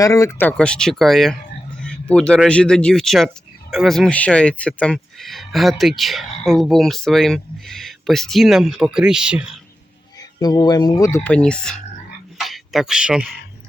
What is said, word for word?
Карлик також чекає подорожі до дівчат. Возмущається там, гатить лбом своїм по стінам, по криші. Ну, Вова йому воду поніс. Так що